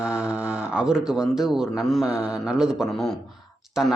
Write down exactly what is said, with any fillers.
அவருக்கு வந்து ஒரு நன்மை நல்லது பண்ணணும், தன்